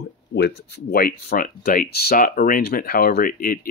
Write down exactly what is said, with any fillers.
with white front dight S O T arrangement. However, it